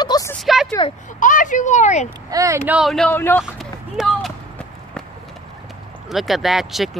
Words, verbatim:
Go subscribe to her, Audrey Warren. Hey, no, no, no, no. Look at that chicken.